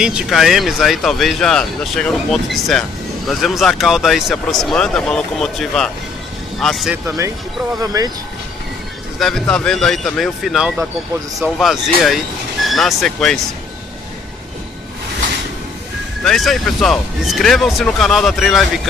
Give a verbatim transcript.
vinte quilômetros aí talvez já, já chega no ponto de serra. Nós vemos a cauda aí se aproximando, é uma locomotiva A C também, e provavelmente vocês devem estar vendo aí também o final da composição vazia aí na sequência. Então é isso aí, pessoal. Inscrevam-se no canal da Trem Live.